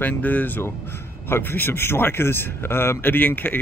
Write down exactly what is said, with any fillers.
suspenders or hopefully some strikers. Um, Eddie Nketiah